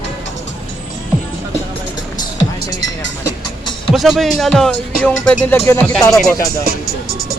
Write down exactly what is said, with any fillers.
Basta ba yung ano, yung pwedeng lagyan ng gitara, boss?